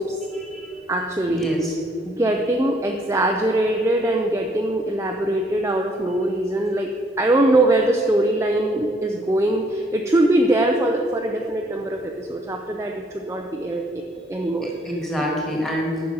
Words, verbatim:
actually. Yes. Getting exaggerated and getting elaborated out of no reason. Like, I don't know where the storyline is going. It should be there for the, for a definite number of episodes. After that, it should not be aired a- anymore. E- Exactly. And